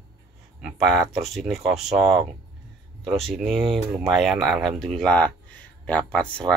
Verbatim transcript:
empat, terus ini kosong, terus ini lumayan alhamdulillah dapat seratus.